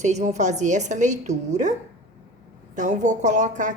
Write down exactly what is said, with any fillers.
Vocês vão fazer essa leitura. Então, vou colocar